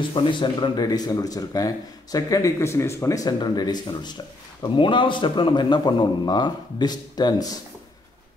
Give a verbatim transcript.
Use பண்ணி centre and radius கண்டுபிடிச்சிருக்கேன். Second equation use பண்ணி centre and radius கண்டுபிடிச்சிட்டேன். இப்போ மூணாவது ஸ்டெப்பில் நம்ம என்ன பண்ணணும்னா டிஸ்டன்ஸ்